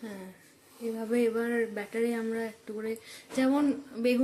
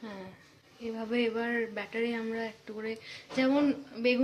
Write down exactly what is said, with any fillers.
হ্যাঁ, এভাবে এবার ব্যাটারে আমরা একটু করে, যেমন বেগুন